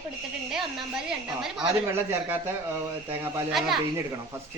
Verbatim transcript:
എടുത്തിട്ടുണ്ട്. ഒന്നാം പാല്, രണ്ടാം പാല്. ആദ്യം വെള്ളം ചേർക്കാത്ത തേങ്ങാപ്പാൽ പിഴിഞ്ഞെടുക്കണം ഫസ്റ്റ്.